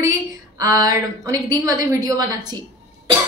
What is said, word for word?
করি আর অনেক দিন বাদে ভিডিও বানাচ্ছি।